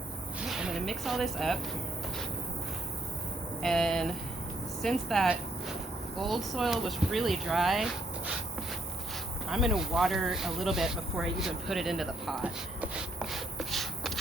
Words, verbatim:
I'm going to mix all this up. And since that old soil was really dry, I'm going to water a little bit before I even put it into the pot.